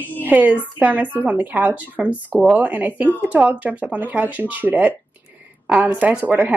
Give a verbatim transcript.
His thermos was on the couch from school, and I think the dog jumped up on the couch and chewed it. Um, so I had to order him